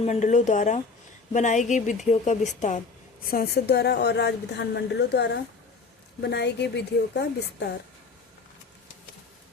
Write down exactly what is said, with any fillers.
मंडलों द्वारा बनाई गई विधियों का विस्तार। संसद द्वारा और राज्य विधानमंडलों द्वारा बनाई गई विधियों का विस्तार।